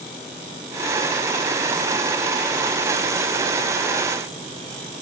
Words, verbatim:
(no speech)